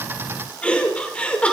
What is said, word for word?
(no speech)